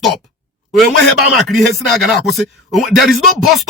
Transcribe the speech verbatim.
stop. There is no bus